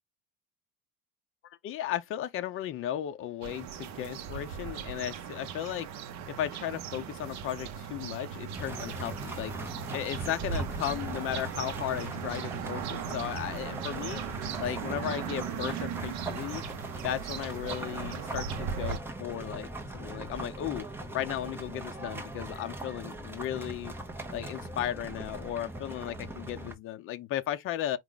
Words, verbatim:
For me, I feel like I don't really know a way to get inspiration, and I f I feel like if I try to focus on a project too much, it turns unhealthy, like, it it's not gonna come no matter how hard I try to focus, so I I for me, like, whenever I get burst of creativity, that's when I really start to go for, like, something like I'm like, "Ooh, right now, let me go get this done because I'm feeling really, like, inspired right now," or "I'm feeling like I can get this done." Like, but if I try to